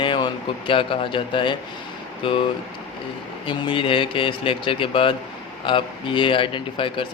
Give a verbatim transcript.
हैं और उनको क्या कहा जाता है। तो उम्मीद है कि इस लेक्चर के बाद आप ये आइडेंटिफाई कर